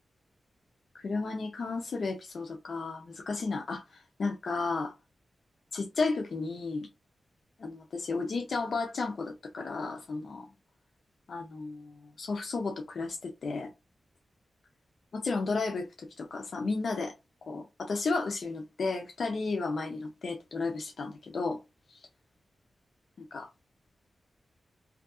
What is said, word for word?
車に関するエピソードか、難しいな。あ、なんか、ちっちゃい時に、あの、私、おじいちゃんおばあちゃん子だったから、その、あの、祖父祖母と暮らしてて、もちろんドライブ行く時とかさ、みんなで、こう、私は後ろに乗って、二人は前に乗ってってドライブしてたんだけど、なんか、